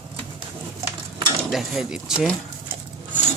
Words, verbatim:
দেখাই দিচ্ছে।